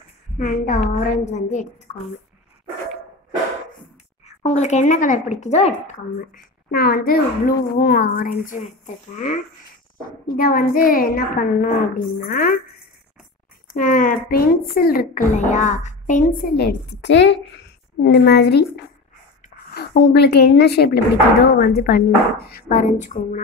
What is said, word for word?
And orange வந்து எடுத்துக்கோங்க. உங்களுக்கு என்ன கலர் பிடிக்குதோ எடுத்துக்கோங்க. நான் வந்து ப்ளூவும் ஆரஞ்சும் எடுத்துக்கேன். இதை வந்து என்ன பண்ணணும் அப்படின்னா, பென்சில் இருக்கு இல்லையா, பென்சில் எடுத்துகிட்டு இந்த மாதிரி உங்களுக்கு என்ன ஷேப்பில் பிடிக்குதோ வந்து பண்ணி வரைஞ்சிக்கோங்க.